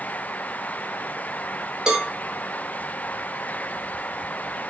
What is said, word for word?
(no speech)